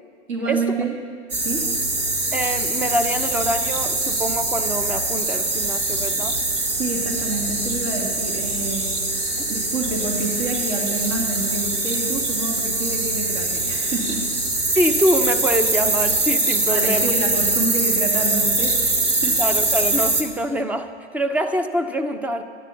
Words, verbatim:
Igualmente, Esto, ¿sí? eh, me darían el horario, supongo, cuando me apunte al gimnasio, ¿verdad? Sí, exactamente. Esto iba a decir, eh, disculpe, porque estoy aquí alternando entre usted y tú, supongo que quiere que le trate. Sí, tú me puedes llamar, sí, sin problema. Vale, sí, la costumbre de tratar de usted. Claro, claro, no, sin problema. Pero gracias por preguntar.